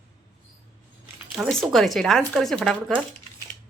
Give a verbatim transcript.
હવે શું કરે છે? ડાન્સ કરે છે. ફટાફટ કર.